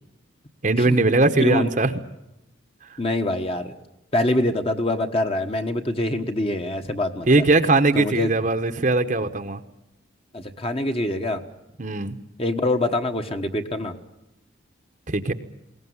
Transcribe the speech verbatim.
Hint विंट नहीं मिलेगा, सीधे क्लू। आंसर। नहीं भाई यार, पहले भी देता था, तू अब कर रहा है, मैंने भी तुझे हिंट दिए हैं, ऐसे बात मत ठीक कर। है, खाने तो की मुझे। चीज है बस, इससे ज्यादा क्या बताऊंगा। अच्छा, खाने की चीज़ है क्या? हम्म। एक बार और बताना, क्वेश्चन रिपीट करना। ठीक है।